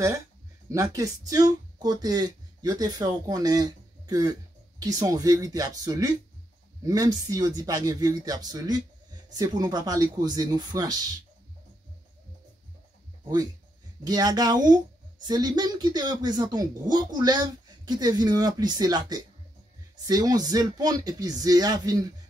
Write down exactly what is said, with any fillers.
Dans question côté yo te fait reconnaître que qui sont vérité absolue, même si yo dit pas une vérité absolue, c'est pour nous pas parler causer nous franche. Oui. Agaou, c'est lui-même qui te représente un gros couleuvre qui te vient remplir la terre. C'est un zèle pond et puis Zéa vient